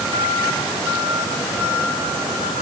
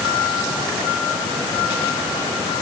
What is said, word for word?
(no speech)